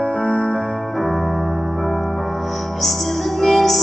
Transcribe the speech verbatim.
(no speech)